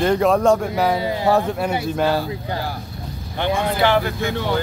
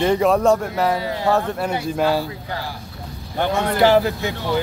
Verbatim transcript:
There you go. I love it, man. Positive energy, man.